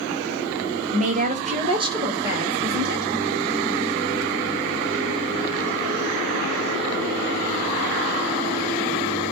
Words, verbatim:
Made out of pure vegetable fats, isn't it?